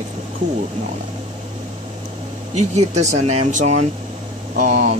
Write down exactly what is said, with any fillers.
Cool and all that. You can get this on Amazon. Um,